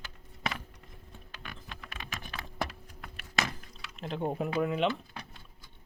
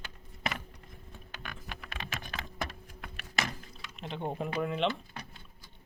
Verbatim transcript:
এটাকে ওপেন করে নিলাম।